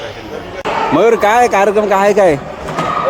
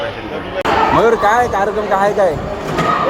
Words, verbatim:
मगर काय कार्यक्रम काय काय